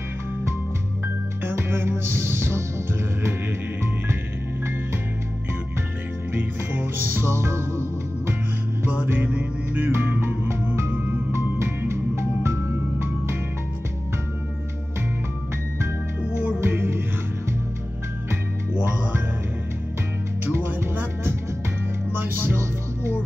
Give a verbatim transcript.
And then someday you'd leave me for somebody new. Worry, why do I let myself worry?